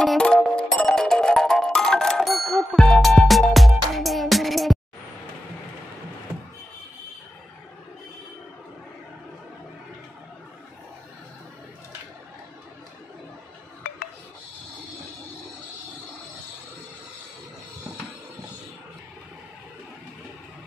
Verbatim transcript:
(no speech)